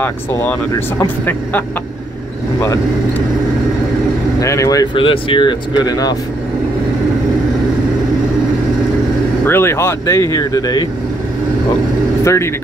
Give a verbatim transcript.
axle on it or something. But anyway, for this year, it's good enough. Really hot day here today. Oh, thirty degrees.